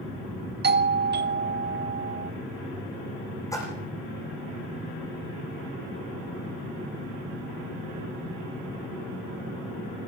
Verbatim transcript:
(no speech)